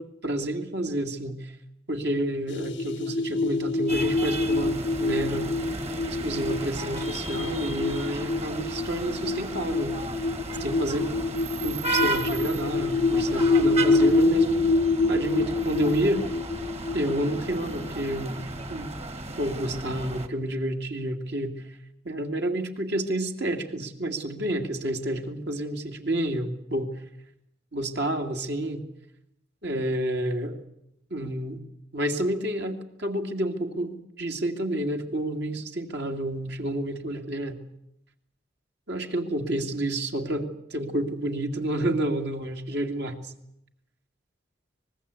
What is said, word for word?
prazer em fazer, assim, porque aquilo que você tinha comentado, tem muita gente que faz por uma mera exclusiva pressão social e aí acaba que se torna insustentável. Você tem que fazer tudo que você vai te agradar, por ser não fazer eu mesmo. Admito que quando eu ia, eu não treinava porque eu gostava, porque eu me divertia, porque era meramente por questões estéticas, mas tudo bem, a questão estética me fazia me sentir bem, eu pô, gostava, assim, é, hum, mas também tem, acabou que deu um pouco disso aí também, né? Ficou meio insustentável. Chegou um momento que eu olhei e falei, é, eu acho que eu não contei tudo isso só pra ter um corpo bonito, não, não, não, acho que já é demais.